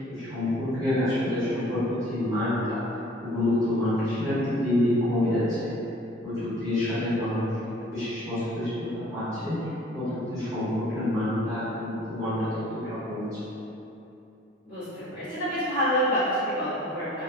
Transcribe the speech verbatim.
সম্পর্কের আসলে সম্পর্কের যে মানটা, গুরুত্ব মানটা সেটা কিন্তু দিন, দিন কমে যাচ্ছে। এবং যত এর সাথে মানুষ যত বেশি সংশ্লিষ্টতা বাড়ছে, তত কিন্তু সম্পর্কের মানটা গুরুত্বমানটা ততটা কমছে। বুঝতে পেরেছি। না বেশ ভাল লাগলো আপনার সাথে গল্প করে। আপনি